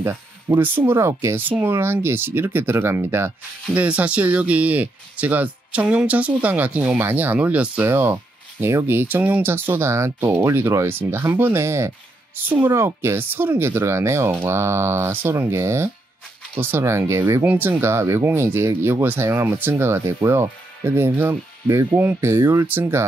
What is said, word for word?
물이 스물아홉 개, 스물한 개씩 이렇게 들어갑니다. 근데 사실 여기 제가 청룡작소단 같은 경우 많이 안 올렸어요. 네, 여기 청룡작소단 또 올리도록 하겠습니다. 한 번에 스물아홉 개, 서른 개 들어가네요. 와, 서른 개, 또 서른한 개. 외공 증가, 외공이 이제 이걸 사용하면 증가가 되고요. 여기는 외공 배율 증가.